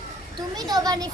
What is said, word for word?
तुम्ही दोघांनी